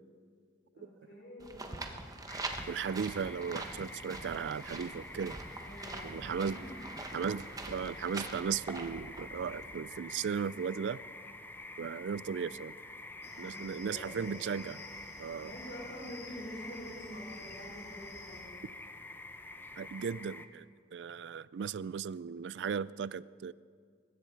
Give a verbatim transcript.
والحديثة لو اتفرجت اتفرجت على الحديثة وكده، الحماس الحماس آه، الحماس بتاع الناس في ال- في السينما في الوقت ده بقى غير طبيعي بصراحة. الناس الناس حرفيا بتشجع. آه، جدا يعني. آه، مثلا مثلا آخر حاجة رحتها كانت